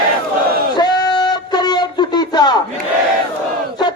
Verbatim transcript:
शेतकरी एकजुटीचा